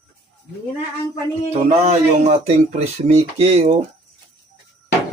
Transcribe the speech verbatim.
Ito na yung ating Fresh Mickey, oh.